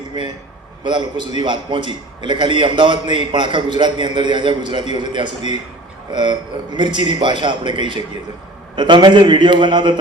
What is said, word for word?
મેં બધા લોકો સુધી વાત પહોંચી એટલે ખાલી અમદાવાદ નહીં પણ આખા ગુજરાતની અંદર જ્યાં જ્યાં ગુજરાતીઓ છે ત્યાં સુધી મિર્ચીની ભાષા આપણે કહી શકીએ છીએ. તમે જે વિડીયો બનાવતો